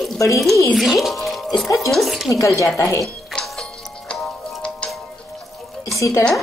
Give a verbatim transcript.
बड़ी ही इजीली इसका जूस निकल जाता है। इसी तरह